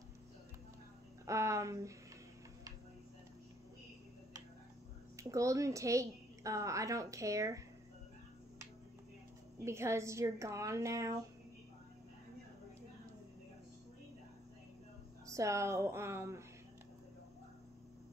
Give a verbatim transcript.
Um, Golden Tate, uh, I don't care because you're gone now. So, um,